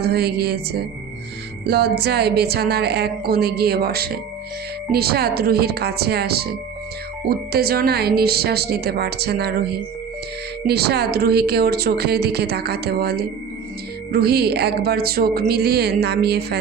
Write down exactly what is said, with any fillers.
হয়ে গিয়েছে। লজ্জায় বিছানার এক কোণে গিয়ে বসে। নিশাত রুহির কাছে আসে। উত্তেজনায় নিঃশ্বাস নিতে পারছে না রুহি। নিশাত রুহিকে ওর চোখের দিকে তাকাতে বলে। রুহি একবার চোখ মিলিয়ে নামিয়ে ফেলে।